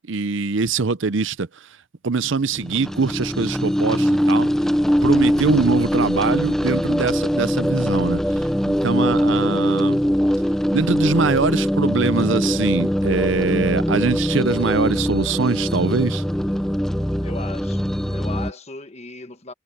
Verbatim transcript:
e esse roteirista começou a me seguir, curte as coisas que eu posto e tal, prometeu um novo trabalho dentro dessa, dessa visão, né? Então, a, a, dentro dos maiores problemas, assim, é, a gente tira as maiores soluções, talvez? Eu acho, eu acho, e no final